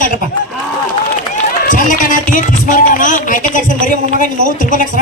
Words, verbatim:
ಚಂದ ಕಾಣತಿ ಕಿಸ್ಮಾರ್ ಕಾಣ Michael Jackson ಬರೀ ಮೊಮ್ಮಗ ನಿಮ್ಮ ಮಗು ತಿರ್ಗೋಲಕ್